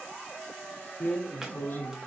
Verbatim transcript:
Fuel is frozen.